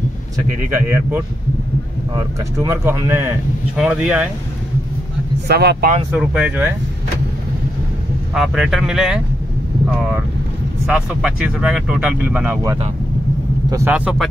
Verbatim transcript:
चकेरी का एयरपोर्ट और कस्टमर को हमने छोड़ दिया है सवा पाँच सौ रुपये जो है ऑपरेटर मिले हैं और सात सौ पच्चीस रुपये का टोटल बिल बना हुआ था। तो सात सौ